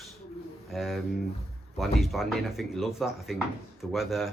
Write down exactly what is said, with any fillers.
Um, Blandy's Blandy, and I think you love that. I think the weather